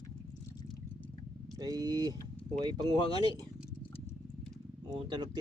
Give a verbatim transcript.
Kay huwag panguha gani. Mo tanong